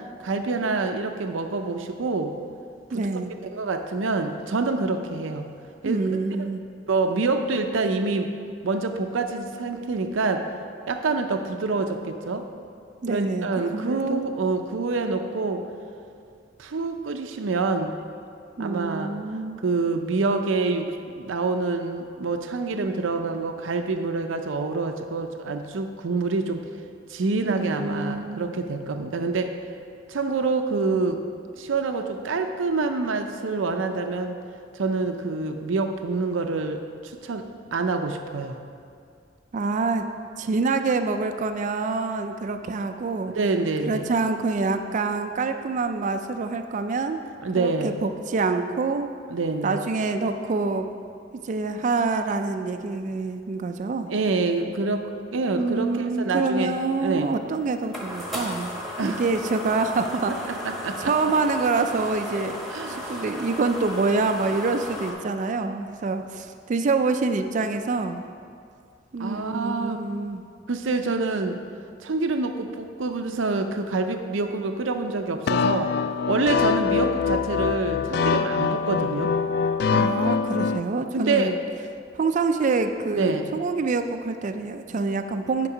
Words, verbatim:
갈비 하나 이렇게 먹어보시고 부드럽게 네. 된 것 같으면 저는 그렇게 해요. 음. 뭐 미역도 일단 이미 먼저 볶아진 상태니까 약간은 더 부드러워졌겠죠. 네네. 그, 어, 그 후에 넣고 푹 끓이시면 아마 음. 그 미역에 나오는 뭐 참기름 들어간 거 갈비물 해가지고 어우러지고 아주 국물이 좀 진하게 아마 그렇게 될 겁니다. 근데 참고로 그 시원하고 좀 깔끔한 맛을 원한다면 저는 그 미역 볶는 거를 추천 안 하고 싶어요. 아, 진하게 먹을 거면 그렇게 하고 네네. 그렇지 않고 약간 깔끔한 맛으로 할 거면 네. 그렇게 볶지 않고 네네. 나중에 넣고 이제 하라는 얘기인 거죠. 예, 그러, 예 음, 그렇게 해서 나중에 네. 어떤 게 더 좋을까? 이게 제가 처음 하는 거라서 이제 식구들 이건 또 뭐야 뭐 이럴 수도 있잖아요. 그래서 드셔보신 입장에서 음, 아 글쎄 저는 참기름 넣고 볶으면서 그 갈비 미역국을 끓여본 적이 없어서 원래 저는 미역국 자체를 참기름 안 볶거든요. 아 그러세요? 근데 평상시에 그 네. 소고기 미역국 할 때는 저는 약간 볶는